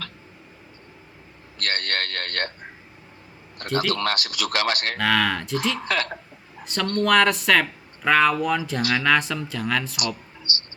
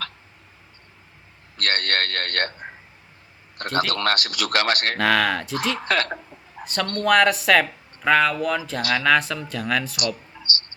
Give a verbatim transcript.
Ya ya ya ya. Tergantung jadi, nasib juga Mas. Nah, jadi semua resep rawon, jangan asem, jangan sop,